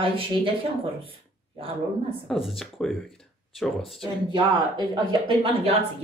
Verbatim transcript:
Ay şey derken koruz. Yağlı olmaz. Azıcık koyuyor yine. Çok azıcık. Yani yağ, kıymanın yağsı